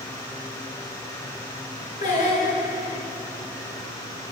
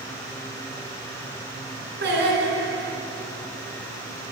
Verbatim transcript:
(no speech)